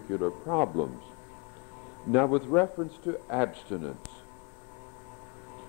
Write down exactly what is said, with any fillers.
particular problems. Now, with reference to abstinence,